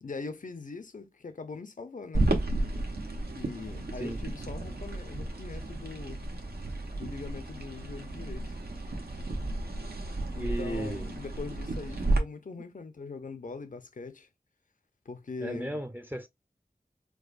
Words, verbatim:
E aí eu fiz isso que acabou me salvando, né? E aí eu Sim. tive só rompimento rompimento do, do ligamento do joelho direito. Então, E depois disso aí, ficou muito ruim pra mim estar jogando bola e basquete, é porque mesmo? Esse é-